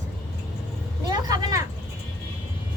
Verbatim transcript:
দিও খাবে না